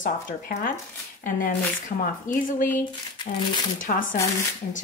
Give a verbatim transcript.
softer pad, and then these come off easily, and you can toss them into